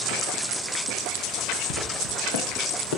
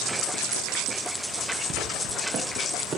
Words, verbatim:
(no speech)